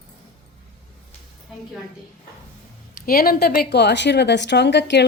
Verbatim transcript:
Thank you aunty. ಏನಂತ ಬೇಕು ಆಶೀರ್ವಾದ ಸ್ಟ್ರಾಂಗ್ ಆಗಿ ಕೇಳು.